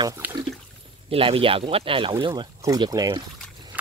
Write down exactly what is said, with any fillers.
Với lại bây giờ cũng ít ai lội nữa mà, khu vực này